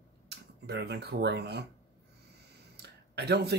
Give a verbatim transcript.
Better than Corona. I don't think